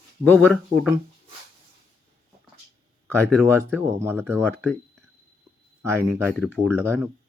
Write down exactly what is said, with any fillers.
बघ बरं उठून. काहीतरी वाजते हो, मला तर वाटतंय आईने काहीतरी फोडलं काय नको.